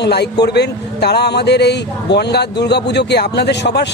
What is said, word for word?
Like করবেন। তারা আমাদের এই বনগাঁ দুর্গাপুজোকে আপনাদের সবার